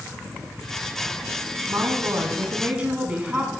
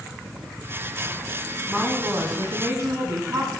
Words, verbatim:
Money Lord with the rating will be top